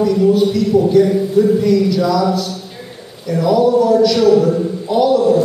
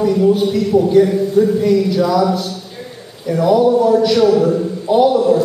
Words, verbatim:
Most people get good paying jobs, and all of our children, all of our